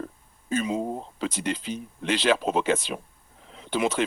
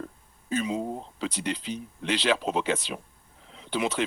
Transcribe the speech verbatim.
Humour, petits défis, légère provocation. Te montrer